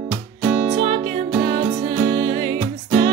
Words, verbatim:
(no speech)